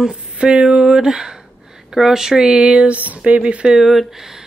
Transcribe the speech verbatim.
Food, groceries, baby food.